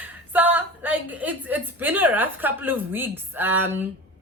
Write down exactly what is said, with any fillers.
So like it's it's been a rough couple of weeks. Um